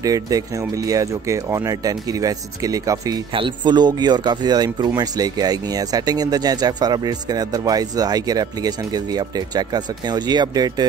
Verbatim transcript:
Update देखने को मिली है जो कि ऑनर टेन की डिवाइसेस के लिए काफी हेल्पफुल होगी और काफी ज्यादा इंप्रूवमेंट्स लेके आएगी हैं। सेटिंग इन द जाए चेक फॉर अपडेट्स करें, अदरवाइज हाई केयर एप्लीकेशन के जरिए अपडेट चेक कर सकते हैं। और ये अपडेट